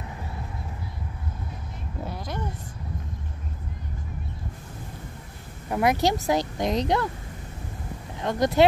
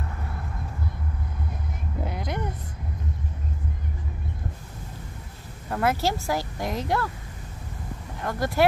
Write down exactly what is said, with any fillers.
There it is. From our campsite. There you go. That'll go terrible.